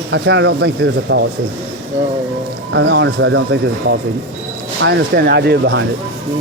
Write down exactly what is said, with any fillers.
I kind of don't think there's a policy. Oh, yeah. I mean, honestly, I don't think there's a policy. I understand the idea behind it.